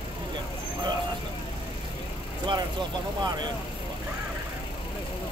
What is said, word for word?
Se va a normal, eh.